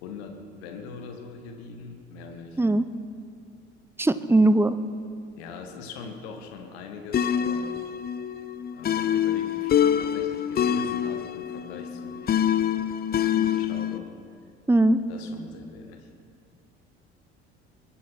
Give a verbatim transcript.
hundert Bände oder so hier liegen, mehr nicht. Mhm. Nur. Ja, es ist schon doch schon einiges, aber ähm, wenn ich überlege, wie viel ich tatsächlich gelesen habe im Vergleich zu wie viel ich schaue, Mhm. das ist schon sehr wenig.